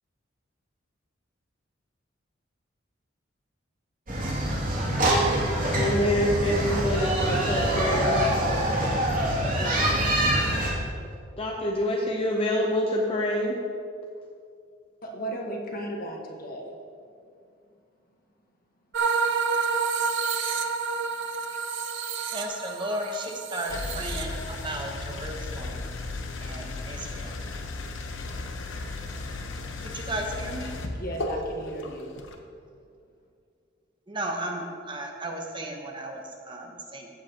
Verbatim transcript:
Doctor, do I see you available to pray? What are we praying about today? Pastor Lori, she started praying about Jerusalem and Israel. Could you guys hear me? Yes, I can hear you. No, I'm, I, I was saying what I was um, saying.